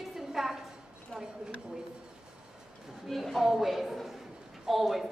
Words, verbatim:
In fact, not including toys. Being always, always